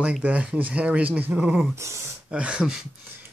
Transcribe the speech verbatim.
like that. His hair is new. Um,